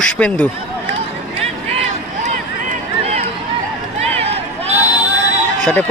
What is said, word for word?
পুষ্পেন্দু শটে